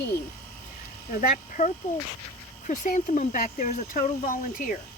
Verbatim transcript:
Now that purple chrysanthemum back there is a total volunteer.